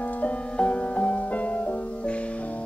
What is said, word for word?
(no speech)